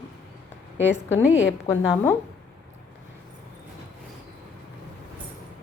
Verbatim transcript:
వేసుకుని వేపుకుందాము.